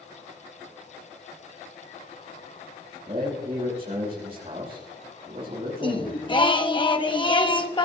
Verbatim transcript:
When he returned to his house, he was a little He ate